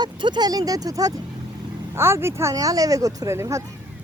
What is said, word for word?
Tut elinde tut hadi. Al bir tane al eve götürelim hadi.